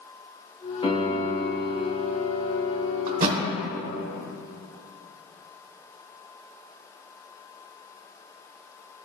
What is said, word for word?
(no speech)